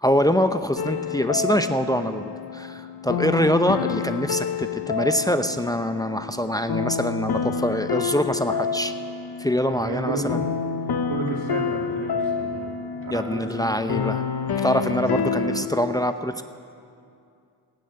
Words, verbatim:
هو له مواقف خصوصية كتير، بس ده مش موضوعنا برضه. طب ايه الرياضة اللي كان نفسك ت- تمارسها بس ما ما, ما حصل مع- يعني مثلا ما, ما توفر الظروف ما سمحتش في رياضة معينة مثلا؟ كرة السلة نفسي يا ابن ألعب كرة السلة. اللعيبة، تعرف ان انا برضو كان نفسي طول عمري العب كرة